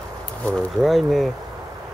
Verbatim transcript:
урожайные.